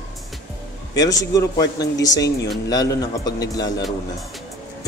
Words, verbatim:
Pero siguro part ng design yun, lalo na kapag naglalaro na.